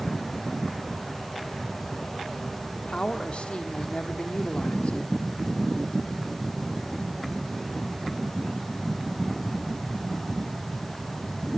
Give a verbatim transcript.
Power or steam has never been utilized.